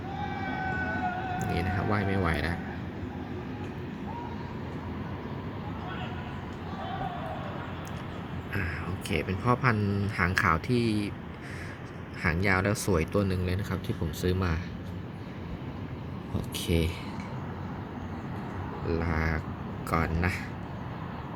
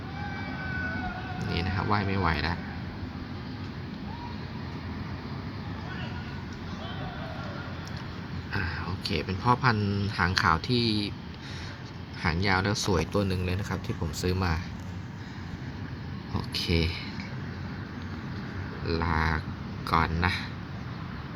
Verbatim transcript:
นี่นะครับว่ายไม่ไหวแล้วอ่าโอเคเป็นพ่อพันธุ์หางขาวที่หางยาวแล้วสวยตัวหนึ่งเลยนะครับที่ผมซื้อมาโอเคลาก่อนนะ